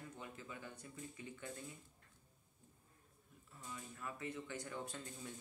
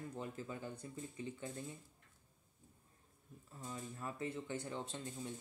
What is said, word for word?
wallpaper का तो simply click कर देंगे और यहाँ पे जो कई सारे ऑप्शन देखो मिलते